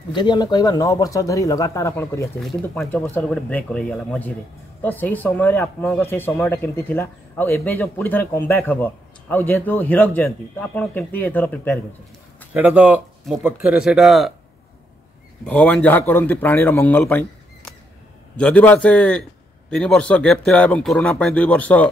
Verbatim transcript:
जदि आम कह नौ वर्ष धरी लगातार आप कर किंतु पांच वर्ष गोटे ब्रेक रही गला मझीरे तो सही समय आप से समयटा केमती थिला आउ एबे जो पुणी थे कमबैक हम आउ जेहेतु हीरक जयंती तो आप केमती एथर प्रिपेयर कर तो मो पक्षर से भगवान जहाँ करती प्राणीर मंगल पाई जदिबा से तीन वर्ष गैप थिला एवं कोरोना पाई दुई वर्ष